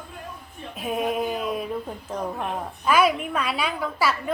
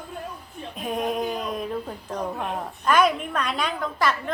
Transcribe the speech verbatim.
เฮ้ลูกคนโตพ่อไอ้มีหมานั่งตรงตักด้วย